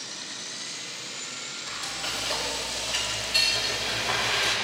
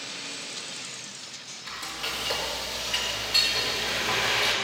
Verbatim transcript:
(no speech)